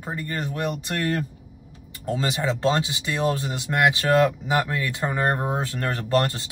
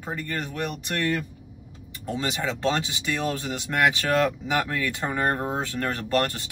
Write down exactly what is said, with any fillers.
pretty good as well too. Ole Miss had a bunch of steals in this matchup, not many turnovers, and there was a bunch of